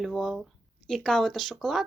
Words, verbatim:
Львову. І кава та шоколад